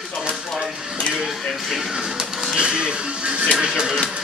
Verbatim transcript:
So we're trying to use and signature move.